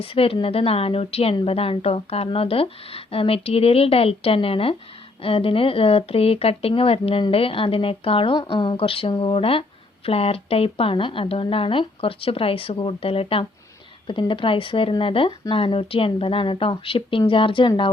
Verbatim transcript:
Price വരുന്നത് നാനൂറ്റി എൺപതാണ് കേട്ടോ. കാരണം അത് മെറ്റീരിയൽ ഡെൽറ്റ തന്നെയാണ്. ഇതിന് ത്രീ കട്ടിങ് വരുന്നുണ്ട്, അതിനേക്കാളും കുറച്ചും കൂടെ ഫ്ലെയർ ടൈപ്പാണ്, അതുകൊണ്ടാണ് കുറച്ച് പ്രൈസ് കൂടുതൽ കേട്ടോ. അപ്പോൾ ഇതിൻ്റെ പ്രൈസ് വരുന്നത് നാനൂറ്റി എൺപതാണ് കേട്ടോ. ഷിപ്പിംഗ് ചാർജ് ഉണ്ടാവും.